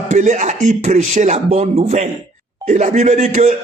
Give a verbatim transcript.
appelés à y prêcher la bonne nouvelle. Et la Bible dit que